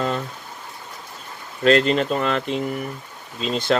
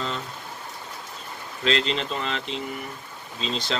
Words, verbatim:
Uh, ready na tong ating ginisa